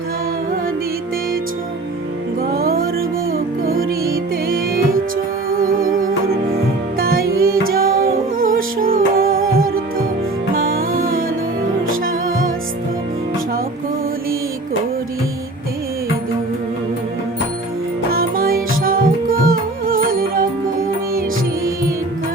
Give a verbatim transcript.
দিতেছ গর্ব করিতেছ তাই যশ অর্থ মানুষ স্বাস্থ্য সকলই করিতে দূর আমায় সকল রকমের শিক্ষা